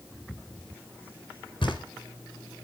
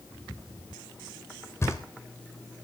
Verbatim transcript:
(no speech)